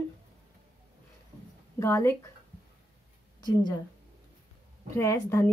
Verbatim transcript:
garlic, ginger, fresh dhania.